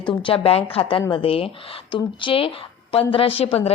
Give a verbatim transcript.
तुमच्या बँक खात्यांमध्ये तुमचे पंधराशे पंधरा